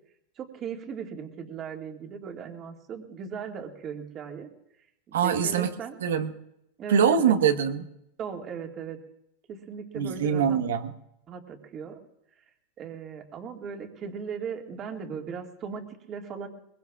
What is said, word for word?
Çok keyifli bir film kedilerle ilgili böyle animasyon. Güzel de akıyor hikaye. A, Denk izlemek gelirsen. isterim. Evet Plov mu evet. dedin? Oh, evet evet. Kesinlikle böyle İzleyeyim rahat onu ya. rahat akıyor. Ee, ama böyle kedileri ben de böyle biraz tomatikle falan